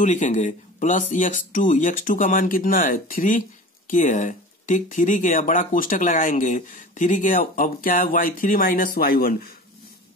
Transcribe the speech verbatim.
लिखेंगे plus x to, x to का मान कितना है थ्री के है, ठीक, थ्री के। अब बड़ा कोष्टक लगाएंगे, थ्री के अब क्या है Y three minus Y one,